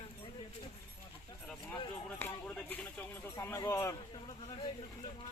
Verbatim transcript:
মাছ উপরে চং করে পিছনে চং সামনে ঘর